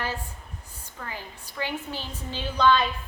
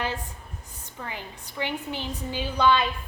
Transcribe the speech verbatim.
As spring. Spring means new life.